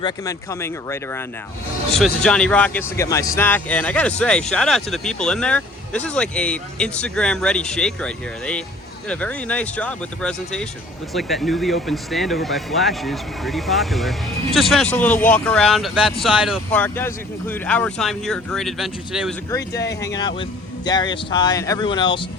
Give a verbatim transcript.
Recommend coming right around now. Just went to Johnny Rockets to get my snack, and I gotta say, shout out to the people in there. This is like a Instagram ready shake right here. They did a very nice job with the presentation. Looks like that newly opened stand over by Flash is pretty popular. Just finished a little walk around that side of the park. That is to conclude our time here at Great Adventure today. It was a great day hanging out with Darius, Ty, and everyone else